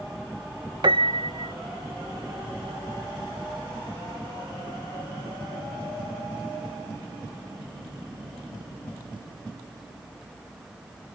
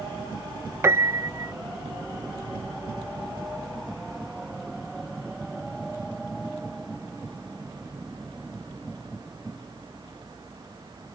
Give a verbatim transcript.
(no speech)